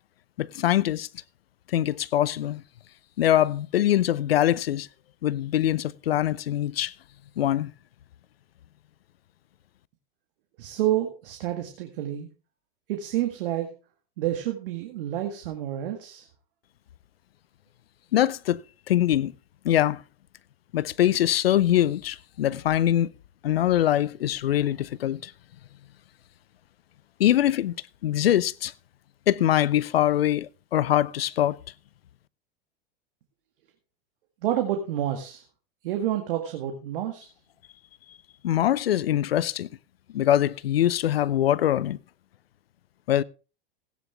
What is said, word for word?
But scientists think it's possible. There are billions of galaxies with billions of planets in each one. So, statistically, it seems like there should be life somewhere else. That's the thinking, yeah. But space is so huge that finding another life is really difficult. Even if it exists, it might be far away or hard to spot. What about Mars? Everyone talks about Mars. Mars is interesting because it used to have water on it. Well,